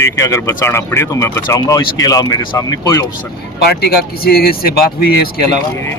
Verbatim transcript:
देखिए अगर बचाना पड़े तो मैं बचाऊंगा, इसके अलावा मेरे सामने कोई ऑप्शन नहीं। पार्टी का किसी से बात हुई है इसके अलावा?